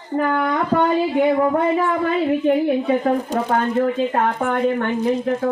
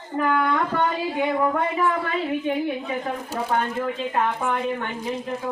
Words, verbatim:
నా పాలి దేవైనా మరి విజయించటం ప్రపంచోచి కాపాడే మన్నించటం